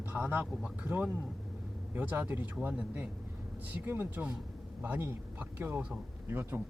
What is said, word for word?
반하고 막 그런 여자들이 좋았는데 지금은 좀 많이 바뀌어서 이거 좀